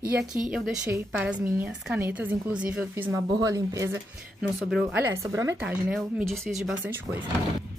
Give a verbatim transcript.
E aqui eu deixei para as minhas canetas, inclusive eu fiz uma boa limpeza, não sobrou... Aliás, sobrou metade, né? Eu me desfiz de bastante coisa.